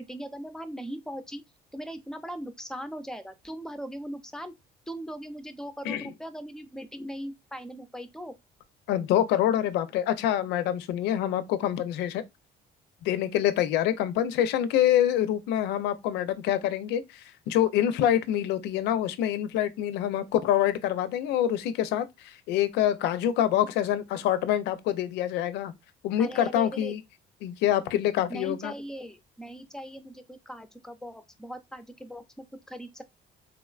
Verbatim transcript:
Meeting, अगर मैं वहाँ नहीं पहुंची तो मेरा इतना बड़ा नुकसान हो जाएगा, तुम भरोगे वो नुकसान, तुम दोगे मुझे दो करोड़ रुपए अगर मेरी मीटिंग नहीं फाइनल हो पाई तो। अ, दो करोड़ अरे बाप रे! अच्छा मैडम सुनिए, हम आपको कंपनसेशन देने के लिए तैयार है। कंपनसेशन के रूप में हम आपको मैडम क्या करेंगे, जो इन फ्लाइट मील होती है ना, उसमें इन फ्लाइट मील हम आपको प्रोवाइड करवा देंगे और उसी के साथ एक काजू का बॉक्स एज एन असॉर्टमेंट आपको दे दिया जाएगा। उम्मीद अरे करता अरे हूँ अरे कि ये आपके लिए काफी नहीं होगा। चाहिए, नहीं चाहिए मुझे कोई काजू का बॉक्स, बहुत काजू के बॉक्स मैं खुद खरीद सकती